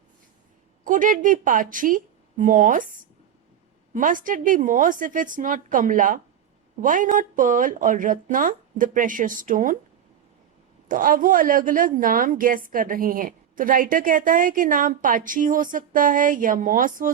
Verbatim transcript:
Could it be Pachi, moss? Must it be moss if it's not Kamla? Why not pearl or Ratna, the precious stone? तो अब वो अलग अलग नाम gas कर रहे हैं. तो राइटर कहता है कि नाम पाची हो सकता है या मॉस हो